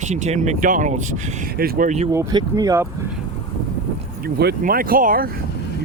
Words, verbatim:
Washington McDonald's is where you will pick me up with my car.